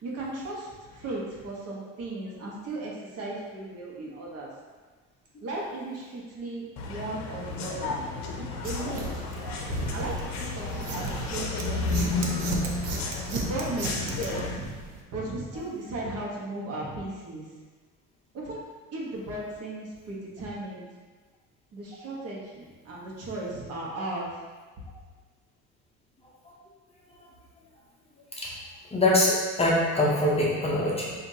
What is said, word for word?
You can trust faith for some things and still exercise free will in others. Life isn't strictly one or the other. It's not. I like to the world may fail, but we still decide how to move our pieces. Even if the bird seems predetermined, the strategy and the choice are ours. That's a comforting analogy.